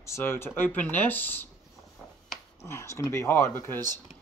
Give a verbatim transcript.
So to open this, it's going to be hard because